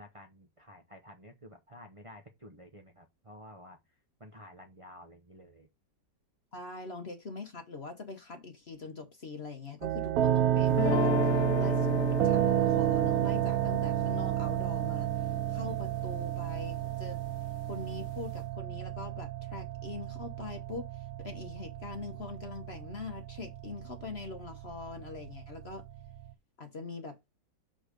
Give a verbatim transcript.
การถ่ายถ่ายทำเนี่ยคือแบบพลาดไม่ได้สักจุดเลยใช่ไหมครับเพราะว่าว่ามันถ่ายรันยาวอะไรอย่างนี้เลยใช่ลองเทคคือไม่คัดหรือว่าจะไปคัดอีกทีจนจบซีนอะไรอย่างเงี้ยก็คือทุกคนต้องเป๊ะมากไล่สมมติเป็นฉากละครเนาะไล่จากตั้งแต่ข้างนอกเอาท์ดอร์มาเข้าประตูไปเจอคนนี้พูดกับคนนี้แล้วก็แบบ track in เข้าไปปุ๊บเป็นอีกเหตุการณ์หนึ่งคนกำลังแต่งหน้า track in เข้าไปในโรงละครอะไรเงี้ยแล้วก็อาจจะมีแบบ